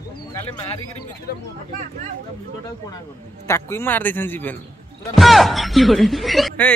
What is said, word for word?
काले मारी करी मित्र मुंह फटे मुंडटा कोणा कर ताकू मार देछन जीवन हे